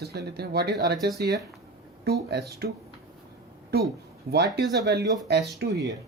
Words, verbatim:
ले लेते हैं. What is R H S here? To H two. To. What is the value of H two here?